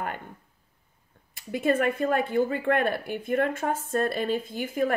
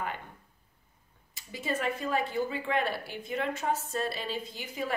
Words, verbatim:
time. Because I feel like you'll regret it if you don't trust it, and if you feel like